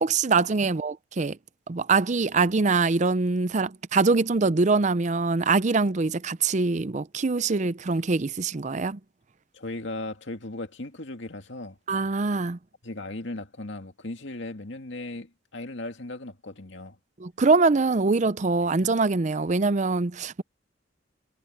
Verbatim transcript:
혹시 나중에 뭐 이렇게 뭐 아기 아기나 이런 사람 가족이 좀 더 늘어나면 아기랑도 이제 같이 뭐 키우실 그런 계획 있으신 거예요? 저희가 저희 부부가 딩크족이라서 아, 아직 아이를 낳거나 뭐 근시일 내에 몇 년 내에 아이를 낳을 생각은 없거든요. 어, 그러면은 오히려 더 안전하겠네요. 왜냐면